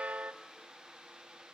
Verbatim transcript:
(no speech)